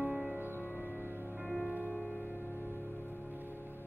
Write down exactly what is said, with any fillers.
(no speech)